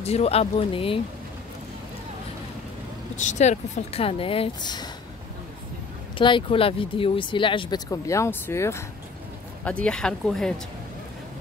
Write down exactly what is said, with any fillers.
ديروا ابوني وتشتركوا في القناه، تلايكوا لا فيديو الا عجبتكم بيان سور، غادي يحركوا هاد